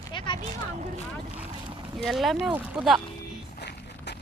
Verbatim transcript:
இது எல்லாமே உப்பு தான்.